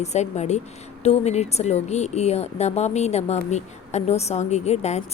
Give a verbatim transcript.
decide ಮಾಡಿ two ಮಿನಿಟ್ಸಲ್ಲಿ ಹೋಗಿ ಈ ನಮಾಮಿ ನಮಾಮಿ ಅನ್ನೋ ಸಾಂಗಿಗೆ ಡ್ಯಾನ್ಸ್